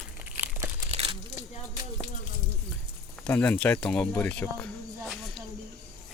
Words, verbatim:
तांजान चाय तोंगा बरी शोक